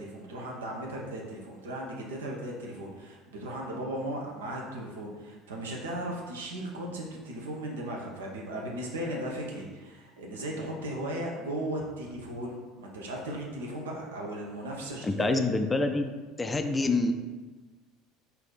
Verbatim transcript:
التليفون، بتروح عند عمتها بتلاقي التليفون، بتروح عند جدتها بتلاقي التليفون، بتروح عند بابا وماما معاها التليفون، فمش هتعرف تشيل كونسيبت التليفون من دماغك. فبيبقى بالنسبه لي ده فكري ان ازاي تحط هوايه جوه التليفون، ما انت مش عارف تلغي التليفون بقى او المنافسه. انت عايز بالبلدي تهجن